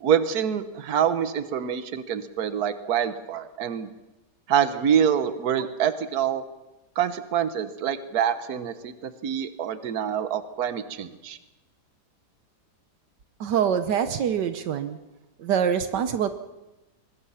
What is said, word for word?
We've seen how misinformation can spread like wildfire and has real world ethical consequences like vaccine hesitancy or denial of climate change. Oh, that's a huge one. The responsible